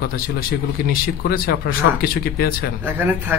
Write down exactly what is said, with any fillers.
কথা ছিল সেগুলো কি নিশ্চিত করেছে? আপনারা সবকিছু কি পেয়েছেন? এখানে